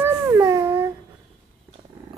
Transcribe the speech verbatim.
Mama.